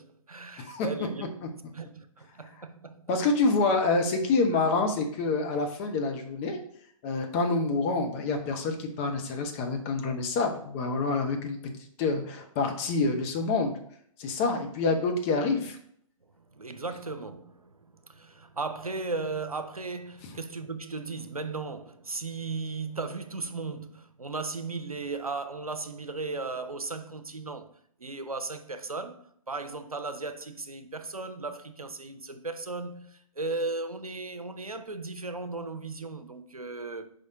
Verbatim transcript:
Elle est libre. Parce que tu vois, euh, ce qui est marrant, c'est que à la fin de la journée, euh, quand nous mourrons, ben, il n'y a personne qui part ne serait-ce qu'avec un grain de sable, ou alors avec une petite euh, partie euh, de ce monde. C'est ça. Et puis il y a d'autres qui arrivent. Exactement. Après, euh, après, qu'est-ce que tu veux que je te dise? Maintenant, si tu as vu tout ce monde, on assimile les- à- on l'assimilerait euh, aux cinq continents et ou à cinq personnes. Par exemple, t'as l'asiatique, c'est une personne, l'africain, c'est une seule personne. Euh, on est, on est un peu différent dans nos visions. Donc, euh,